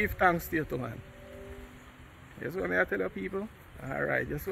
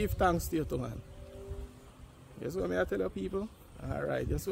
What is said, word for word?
Give thanks to you too, man. Just want me to tell you people? Alright, just